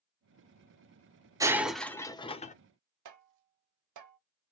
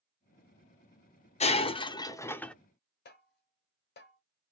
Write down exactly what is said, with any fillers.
(no speech)